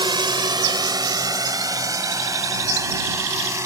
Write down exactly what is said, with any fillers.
(no speech)